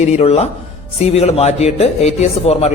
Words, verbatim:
രീതിയിലുള്ള സി വികൾ മാറ്റിയിട്ട് A T S format